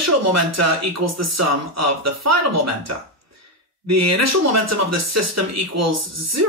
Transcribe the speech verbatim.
initial momenta equals the sum of the final momenta. The initial momentum of the system equals zero.